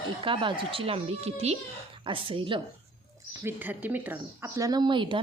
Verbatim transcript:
एका बाजूची लांबी किती असेल? विद्यार्थी मित्रांनो, आपल्याला मैदान